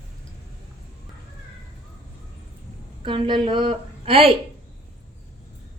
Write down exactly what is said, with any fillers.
కండ్లలో I